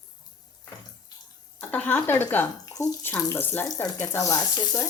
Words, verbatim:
आता हा तडका खूप छान बसलाय, तडक्याचा वास येतोय.